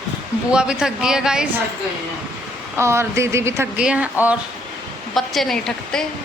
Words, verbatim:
बुआ भी थक गई है गाइस और दीदी भी थक गई है और बच्चे नहीं थकते।